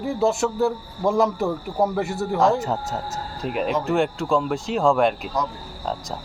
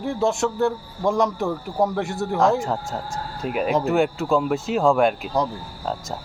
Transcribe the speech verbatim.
দর্শকদের বললাম তো একটু কম বেশি যদি হয়। আচ্ছা আচ্ছা আচ্ছা ঠিক আছে, একটু একটু কম বেশি হবে আর কি। হবে। আচ্ছা।